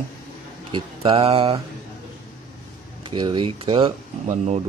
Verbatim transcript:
kita pilih ke menu